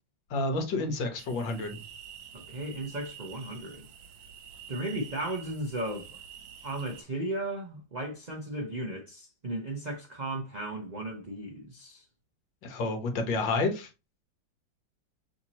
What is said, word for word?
Uh, let's do insects for one hundred. Okay, insects for one hundred. There may be thousands of Amatidia light-sensitive units in an insect's compound, one of these. Oh, would that be a hive?